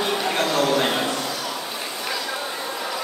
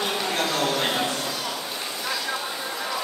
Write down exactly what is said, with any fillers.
ありがとうございます。